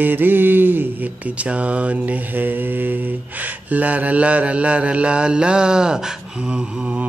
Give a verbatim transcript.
तेरी एक जान है ला ला ला ला ला ला ला।